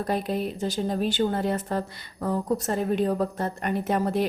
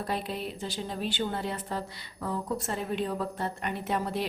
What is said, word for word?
काही काही जसे नवीन शिवणारे असतात खूप सारे व्हिडिओ बघतात आणि त्यामध्ये